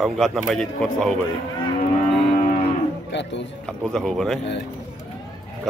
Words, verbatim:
Tá um gado na média de quantos arroba aí? quatorze. quatorze arroba, né? É.